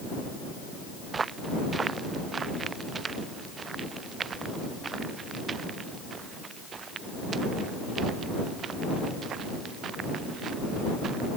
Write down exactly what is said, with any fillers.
(no speech)